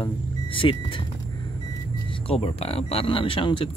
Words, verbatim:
seat cover, para para na rin siyang seat